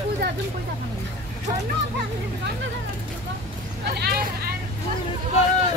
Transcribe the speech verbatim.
पूजा जुन पैसा खानुहुन्छ